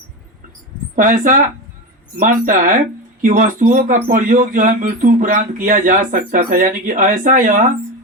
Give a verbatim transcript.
ऐसा मानता है कि वस्तुओं का प्रयोग जो है मृत्यु उपरांत किया जा सकता था, यानी कि ऐसा यह